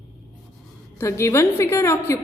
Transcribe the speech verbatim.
The given figure occupies